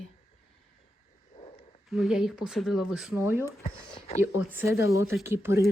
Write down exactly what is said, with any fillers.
Ну, я їх посадила весною, і оце дало такі перериви.